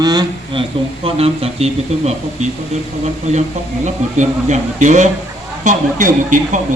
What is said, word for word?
มาส่งข้อน้ำสามทีเป็นต้นว่าข้อปีข้อเดินข้อวันข้อยังข้อหมดรับหมดเตือนหมดอย่างหมดเตี้ยวข้อหมดเกี้ยวหมดกินข้อหมด